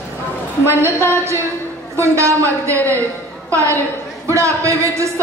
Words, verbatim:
ਮੰਨਤਾਂ 'ਚ ਮੁੰਡਾ ਮੰਗਦੇ ਰਹੇ, ਪਰ ਬੁਢਾਪੇ ਵਿੱਚ